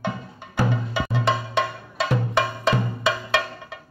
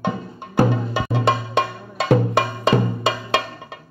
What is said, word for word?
(no speech)